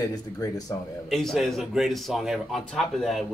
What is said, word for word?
It's the greatest song ever. He said it's the greatest song ever. On top of that,